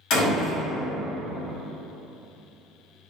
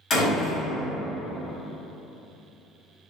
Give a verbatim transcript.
(no speech)